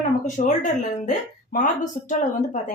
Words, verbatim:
நமக்கு ஷோல்டர்ல இருந்து மார்பு சுற்றளவு வந்து பாத்தீங்கன்னா